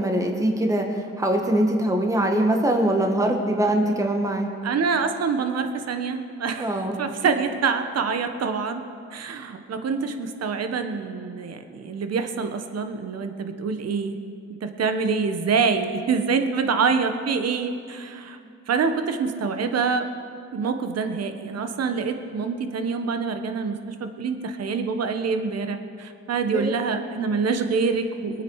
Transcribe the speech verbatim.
لمّا لقيتيه كده حاولتِ إن أنتِ تهوّني عليه مثلًا والّا انهارتِ بقى أنتِ كمان معاه؟ أنا أصلًا بانهار في ثانية، آه. ففي ثانيتها قعدت أعيّط طبعًا، ما كنتش مستوعبة إن يعني اللي بيحصل أصلًا، اللي هو أنت بتقول إيه، أنت بتعمل إيه، إزاي، إزاي أنت بتعيّط في إيه؟ فأنا ما كنتش مستوعبة الموقف ده نهائي، أنا أصلًا لقيت مامتي تاني يوم بعد ما رجعنا من المستشفى بتقول لي: "أنتِ تخيّلي بابا قال لي إيه امبارح؟" فقعد يقول لها: "إحنا ما لناش غيرِك." و